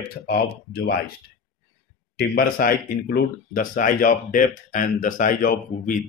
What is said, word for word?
of joist. Timber size include the size of depth and the size of width.